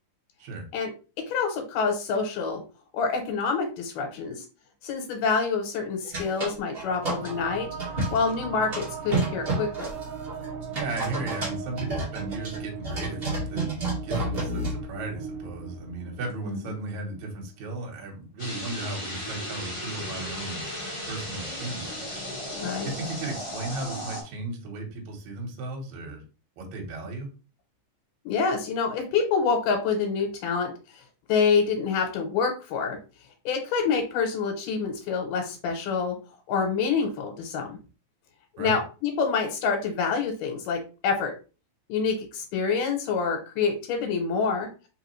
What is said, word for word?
Sure. And it can also cause social or economic disruptions since the value of certain skills might drop overnight while new markets could appear quickly. Yeah, I hear you. I mean, some people spend years getting great at something, and it gives them a sense of pride, I suppose. I mean, if everyone suddenly had a different skill, I really wonder how it would affect how they feel about their own personal achievements. Do you Right. think you could explain how this might change the way people see themselves or what they value? Yes, you know, if people woke up with a new talent they didn't have to work for, it could make personal achievements feel less special or meaningful to some. Right. Now, people might start to value things like effort, unique experience, or creativity more